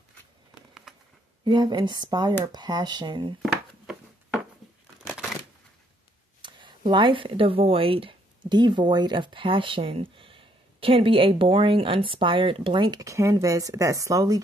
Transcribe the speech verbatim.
You have inspire passion. Life devoid, devoid of passion can be a boring, uninspired blank canvas that slowly